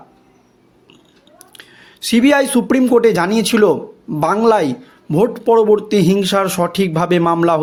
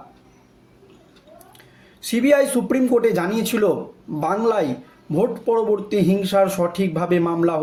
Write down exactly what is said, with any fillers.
CBI supreme কোর্টে জানিয়েছিল বাংলায় ভোট পরবর্তী হিংসার সঠিকভাবে মামলা